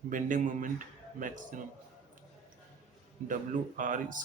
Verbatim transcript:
bending moment maximum W R is